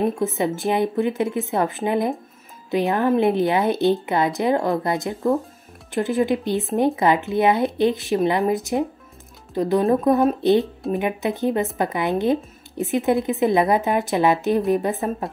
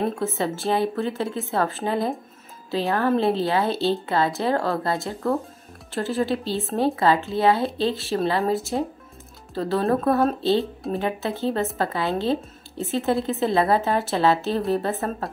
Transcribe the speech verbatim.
कुछ सब्जियां ये पूरी तरीके से ऑप्शनल है। तो यहाँ हमने लिया है एक गाजर और गाजर को छोटे छोटे पीस में काट लिया है। एक शिमला मिर्च है। तो दोनों को हम एक मिनट तक ही बस पकाएंगे। इसी तरीके से लगातार चलाते हुए बस हम पक